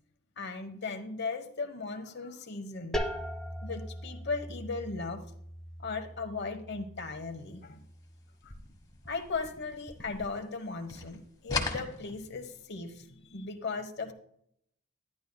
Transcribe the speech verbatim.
And then there's the monsoon season, which people either love or avoid entirely. I personally adore the monsoon if the place is safe because the